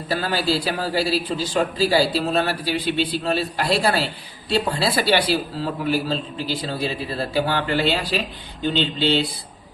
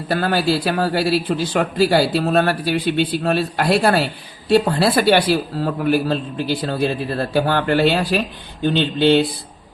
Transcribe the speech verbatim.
त्यांना माहिती आहे याच्यामध्ये काहीतरी एक छोटी शॉर्ट ट्रिक आहे, ते मुलांना त्याच्याविषयी बेसिक नॉलेज आहे का नाही ते पाहण्यासाठी अशी मोठमोठे मल्टिप्लिकेशन वगैरे ते देतात. तेव्हा आपल्याला हे असे युनिट प्लेस